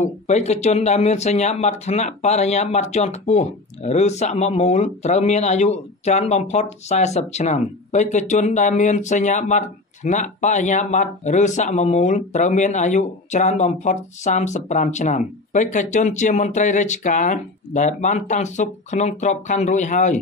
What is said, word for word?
บกจนดามีสัญญาบัตรธนปริญญาบัตรจอนกปูหรือสมมูลตรมีอายุจานบำพดสายสับชนามบกจนดามีสัญญาบัตรณปะญาบัตหรือสมมูลตรมีอายุจานบำพดสามสิบปรามชนามบกจนเจียมนตรีราชการได้บ้านตั้งสุบขนมกรอบคันรุ่ยหาย